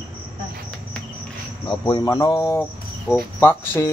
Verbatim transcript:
Apoy manok o paksi.